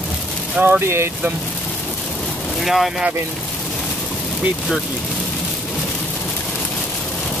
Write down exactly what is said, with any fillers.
I already ate them. Now I'm having beef jerky.